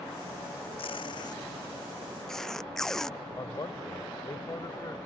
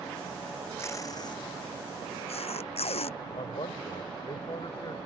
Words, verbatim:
Bak bak, Let's Go Destroy